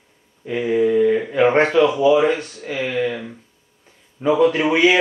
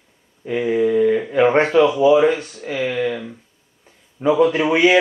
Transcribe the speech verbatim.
Eh, el resto de jugadores eh, no contribuyeron.